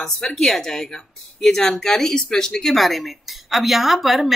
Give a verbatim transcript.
Transfer किया जाएगा। ये जानकारी इस प्रश्न के बारे में। अब यहाँ पर